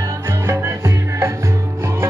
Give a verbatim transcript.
(no speech)